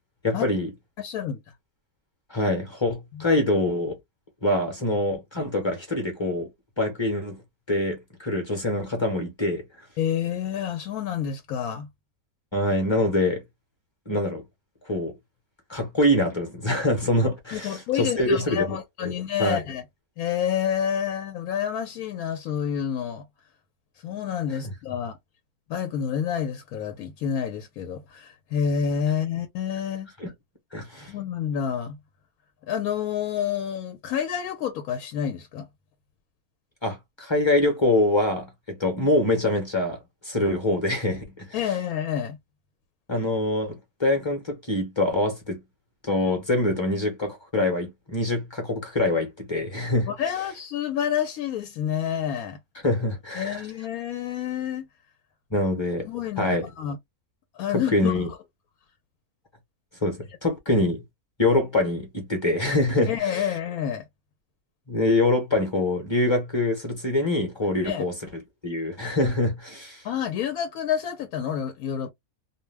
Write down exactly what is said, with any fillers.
やっあ、いぱり、らっしゃるんだ。はい、北海道は、その関東から一人でこう、バイクに乗ってくる女性の方もいて、ええ、あ、そうなんですか。はい、なので、なんだろう、こう、かっこいいなと思って、その、かっこいいです女性で一よね、人で乗っ本当にて、はい。ね。ええ、羨ましいな、そういうの。そうなんですか。バイク乗れないですからっていけないですけど。へえ、そうなんだ。あのー海外旅行とかしないですか？あ、海外旅行は、えっと、もうめちゃめちゃする方で ええ、ええ、あの、大学の時と合わせてと、全部でとにじゅっカ国くらいは、にじゅっカ国くらいは行ってて これは素晴らしいですね。ええ、なのすで、ごいな。はい。あの、特に、そうですね。特にヨーロッパに行ってて ええ、で、ヨーロッパにこう、留学するついでに、こう、旅ええ、ええ。行をするっていう ああ、留学なさってたのヨーロッパ？